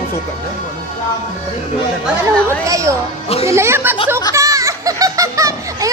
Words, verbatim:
Suka na. Ano? Ano kayo? Sila yung magsuka!